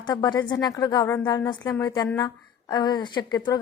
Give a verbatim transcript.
आता बरेच जणांकडे गावरान डाळ नसल्यामुळे त्यांना शक्यतो